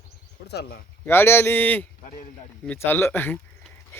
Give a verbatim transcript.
कुठं चालला? गाडी आली. गाडी आली गाडी. मी चाललो.